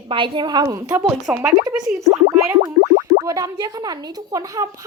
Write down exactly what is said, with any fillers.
ใบใช่ไหมคะผมถ้าบวกอีกสองใบก็จะเป็นสี่สิบสามใบนะผมตัวดำเยอะขนาดนี้ทุกคนห้าม